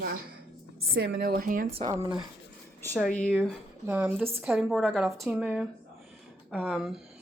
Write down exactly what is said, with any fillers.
my salmonella hand, so I'm going to show you um, this cutting board I got off Temu. Um,